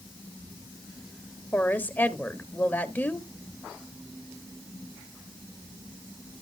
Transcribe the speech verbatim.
Horace Edward. Will that do?